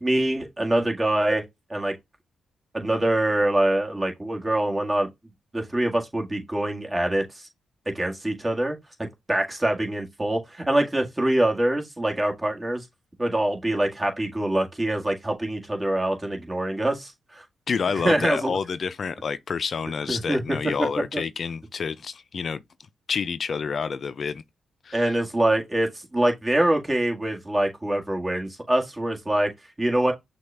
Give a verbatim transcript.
me, another guy, and like another uh, like a girl and whatnot, the three of us would be going at it against each other, like backstabbing in full, and like the three others, like our partners, would all be like happy-go-lucky as like helping each other out and ignoring us. Dude, I love that. All the different like personas that you know y'all are taking to, you know, cheat each other out of the win. And it's like it's like they're okay with like whoever wins. Us, where it's like, you know what?